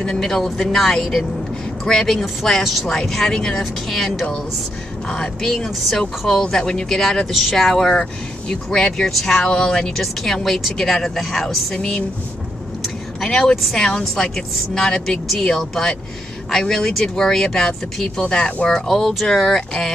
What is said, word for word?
in the middle of the night and grabbing a flashlight, having enough candles, uh, being so cold that when you get out of the shower, you grab your towel and you just can't wait to get out of the house. I mean, I know it sounds like it's not a big deal, but I really did worry about the people that were older and